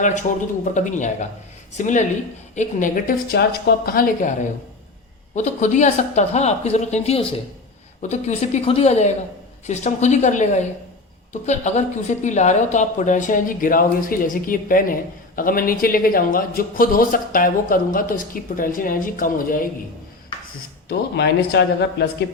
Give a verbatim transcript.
अगर छोड़ दो तो ऊपर कभी नहीं आएगा। सिमिलरली एक नेगेटिव चार्ज को आप कहाँ लेके आ रहे हो, वो तो खुद ही आ सकता था, आपकी जरूरत नहीं थी उसे, वो तो क्यू से पी खुद ही आ जाएगा, सिस्टम खुद ही कर लेगा ये। तो फिर अगर क्यू से पी ला रहे हो तो आप पोटेंशियल एनर्जी गिराओगे इसकी, जैसे कि ये पेन है, अगर मैं नीचे लेके जाऊंगा जो खुद हो सकता है वो करूंगा तो इसकी पोटेंशियल एनर्जी कम हो जाएगी। तो माइनस चार्ज अगर प्लस के